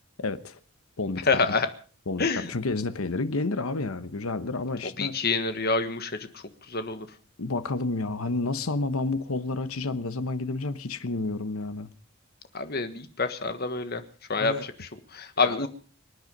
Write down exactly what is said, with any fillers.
Evet. Bol miktarda. Bol miktar. Çünkü ezine peyniri yenir abi yani. Güzeldir ama işte Tabii ki yenir ya, yumuşacık çok güzel olur. bakalım ya. Hani nasıl ama ben bu kolları açacağım. Ne zaman gidebileceğim hiç bilmiyorum yani. Abi ilk başlarda böyle. Şu an Hani yapacak bir şey yok. Abi yani